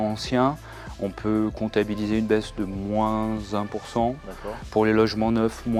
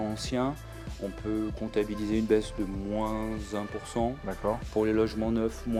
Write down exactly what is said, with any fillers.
anciens, on peut comptabiliser une baisse de moins un pour cent. Pour les logements neufs, moins